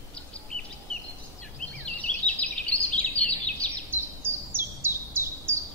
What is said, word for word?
(no speech)